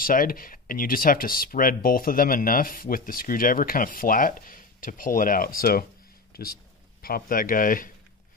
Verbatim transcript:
side, and you just have to spread both of them enough with the screwdriver kind of flat to pull it out. So just pop that guy